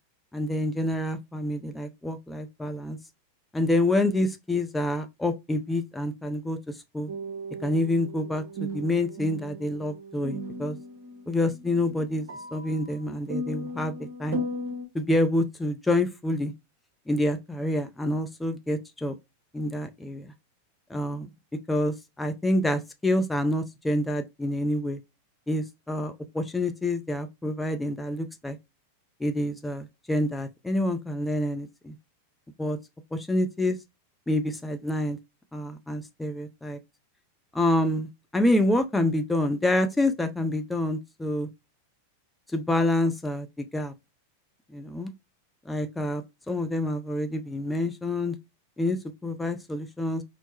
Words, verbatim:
and then general family like work life balance. And then when these kids are up a bit and can go to school, they can even go back to the main thing that they love doing, because obviously nobody is disturbing them, and then they will have the time to be able to join fully in their career and also get job in that area. Um, because I think that skills are not gendered in any way. Is uh, opportunities they are providing that looks like it is uh, gendered. Anyone can learn anything, but opportunities may be sidelined uh, and stereotyped. Um, I mean, what can be done? There are things that can be done to to balance uh, the gap. You know, like uh, some of them have already been mentioned. We need to provide solutions